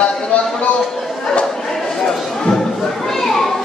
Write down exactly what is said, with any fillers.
आशीर्वाद करो।